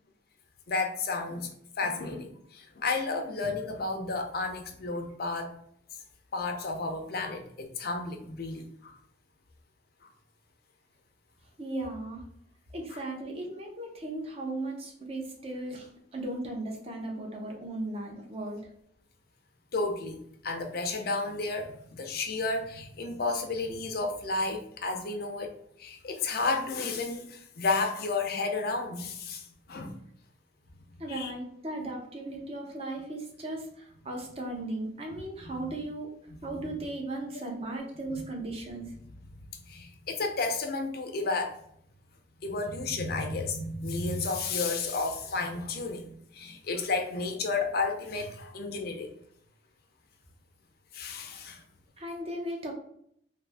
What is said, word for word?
That sounds fascinating. I love learning about the unexplored parts, parts of our planet. It's humbling, really. Yeah, exactly. It made me think how much we still don't understand about our own land, world. Totally. And the pressure down there, the sheer impossibilities of life as we know it, it's hard to even wrap your head around. Right, the adaptability of life is just astounding. I mean, how do you, how do they even survive those conditions? It's a testament to eva- evolution, I guess. Millions of years of fine tuning. It's like nature ultimate engineering. And they were